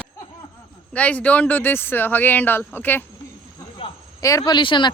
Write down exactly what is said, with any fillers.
guys don't do this ಹೊಗೆ and all okay air pollution